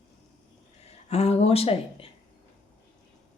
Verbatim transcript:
ആഘോഷമായി.